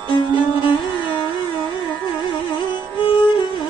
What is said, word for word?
(no speech)